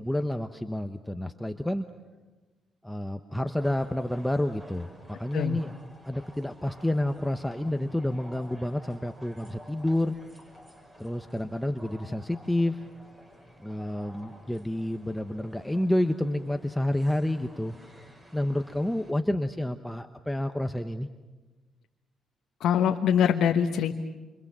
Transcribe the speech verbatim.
bulan lah maksimal gitu. Nah setelah itu kan uh, harus ada pendapatan baru gitu. Makanya ini ada ketidakpastian yang aku rasain dan itu udah mengganggu banget sampai aku nggak bisa tidur. Terus kadang-kadang juga jadi sensitif, um, jadi benar-benar nggak enjoy gitu menikmati sehari-hari gitu. Nah menurut kamu wajar nggak sih apa apa yang aku rasain ini? Kalau dengar dari cerita